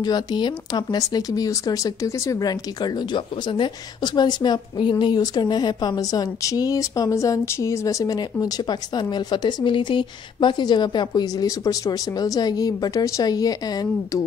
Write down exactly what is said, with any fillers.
जो आती है, आप नेस्ले की भी यूज़ कर सकते हो, किसी भी ब्रांड की कर लो जो आपको पसंद है। उसके बाद इसमें आप इन्हें यूज़ करना है पार्मेज़ान चीज़। पार्मेज़ान चीज़ वैसे मैंने मुझे पाकिस्तान में अल फतेह से मिली थी, बाकी जगह पे आपको इजीली सुपर स्टोर से मिल जाएगी। बटर चाहिए एंड दूध।